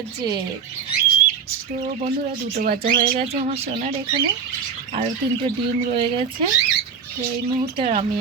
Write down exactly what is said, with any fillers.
যে তো বন্ধুরা দুটো বাচ্চা হয়ে গেছে আমার সোনার এখানে, আরও তিনটে ডিম রয়ে গেছে। তো এই মুহূর্তে আমি